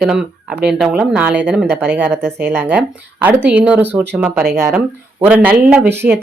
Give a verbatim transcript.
தினம் அப்படின்றவங்களும் நாளைய தினம் இந்த பரிகாரத்தை செய்யலாங்க. அடுத்து இன்னொரு சூட்சம பரிகாரம், ஒரு நல்ல விஷயத்தை